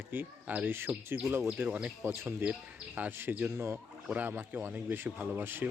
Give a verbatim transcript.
থাকি। আর এই সবজিগুলো ওদের অনেক পছন্দের, আর সেজন্য ওরা আমাকে অনেক বেশি ভালোবাসে।